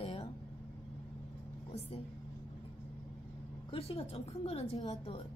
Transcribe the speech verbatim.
예요? 글씨 글씨가 좀 큰 거는 제가 또